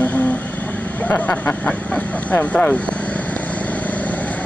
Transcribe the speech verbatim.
Emត្រូវ